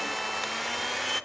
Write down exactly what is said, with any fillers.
(no speech)